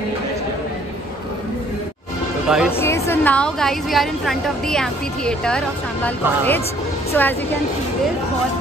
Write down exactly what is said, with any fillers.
Guys. Okay, so now guys we are in front of the amphitheater of Shamlal College. So as you can see this,